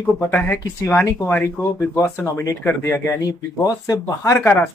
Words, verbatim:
को पता है कि शिवानी कुमारी को बिग बॉस से नॉमिनेट कर दिया गया, यानी बिग बॉस से बाहर का रास्ता